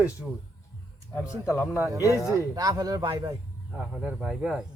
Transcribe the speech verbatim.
আমি চিন্তালাম না এই যে রাফেলের ভাই ভাই রাফেলের ভাই ভাই